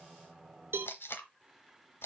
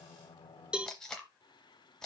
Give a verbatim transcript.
(no speech)